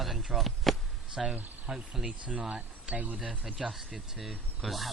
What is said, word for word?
Drop. So hopefully tonight they would have adjusted to what happened.